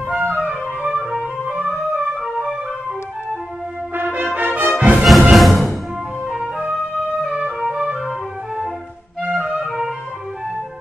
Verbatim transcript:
(no speech)